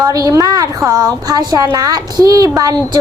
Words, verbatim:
ปริมาตรของภาชนะที่บรรจุ